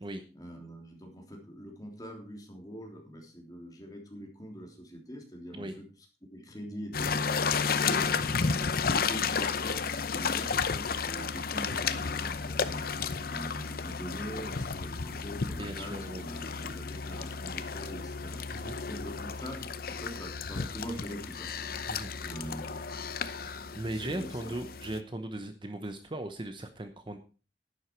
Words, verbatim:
Oui. Heu, donc en fait, le comptable, lui, son rôle, bah, c'est de gérer tous les comptes de la société, c'est-à-dire en fait, Oui. tout ce qui est crédits et dépenses, heu, vérifier que les les comptes sont sont sont sont donnés, heu, sont respectés, qu'il y a pas de Bien sûr, taxes, oui. heu, que la déclaration est faite et cetera. Et le comptable, en fait, va va pouvoir gérer tout ça. Mmh mh. Heu, Mais j'ai c'est ça. entendu j'ai entendu des des mauvaises histoires aussi de certains comptes